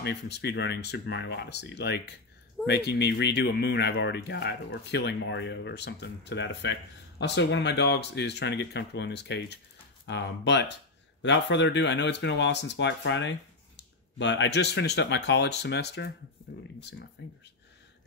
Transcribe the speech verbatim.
me from speedrunning Super Mario Odyssey, like Woo. making me redo a moon I've already got, or killing Mario, or something to that effect. Also, one of my dogs is trying to get comfortable in his cage. Um, but without further ado, I know it's been a while since Black Friday, but I just finished up my college semester. Ooh, you can see my fingers.